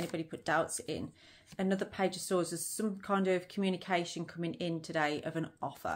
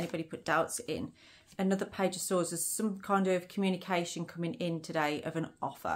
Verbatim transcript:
anybody put doubts in. Another page of swords, there's some kind of communication coming in today of an offer.